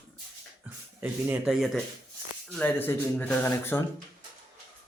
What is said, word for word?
এইপিনে এটা ইয়াতে লাইট আছে, এইটো ইনভাৰ্টাৰ কানেকশ্যন।